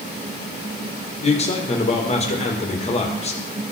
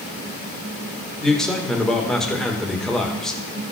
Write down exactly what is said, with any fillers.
The excitement about Master Anthony collapsed.